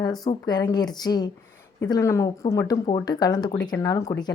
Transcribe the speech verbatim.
Soup இறங்கிருச்சு. இதில் நம்ம உப்பு மட்டும் போட்டு கலந்து குடிக்கணுனாலும் குடிக்கலாம்.